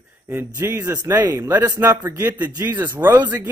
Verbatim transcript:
In Jesus' name, let us not forget that Jesus rose again.